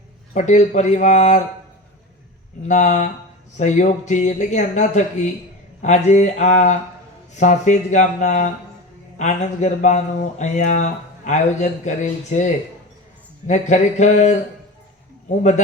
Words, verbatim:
પટેલ પરિવારના સહયોગથી એટલે કે એમના થકી આજે આ સાસેજ ગામના આનંદ ગરબાનું અહીંયા આયોજન કરેલ છે ને ખરેખર હું બધા